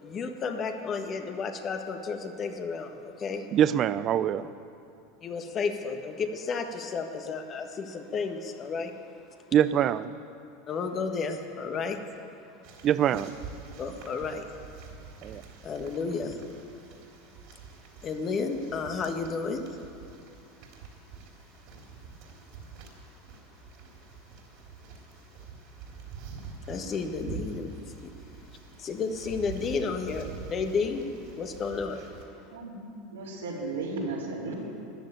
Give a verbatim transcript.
You come back on here and watch God's going to turn some things around, okay? Yes, ma'am, I will. You was faithful. Don't get beside yourself because I, I see some things, all right? Yes, ma'am. I won't go there, all right? Yes, ma'am. Oh, all right. Yeah. Hallelujah. And Lynn, uh, how you doing? I see Nadine. It's good to see Nadine on here. Nadine, what's going on? You said Nadine, I said